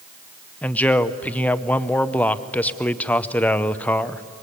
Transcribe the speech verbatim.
And Joe, picking up one more block, desperately tossed it out of the car.